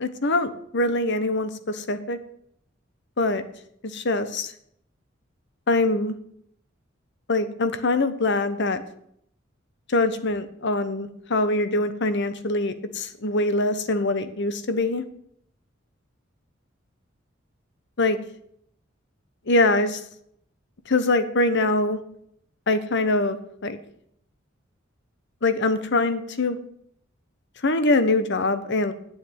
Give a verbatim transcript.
It's not really anyone specific, but it's just I'm like I'm kind of glad that judgment on how you're doing financially, it's way less than what it used to be. Like, yeah, it's because like right now, I kind of like like I'm trying to trying to get a new job and